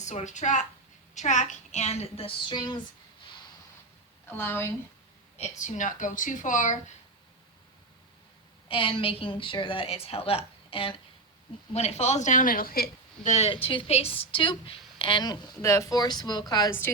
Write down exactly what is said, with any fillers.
sort of tra track and the strings, allowing it to not go too far and making sure that it's held up. And when it falls down, it'll hit the toothpaste tube, and the force will cause toothpaste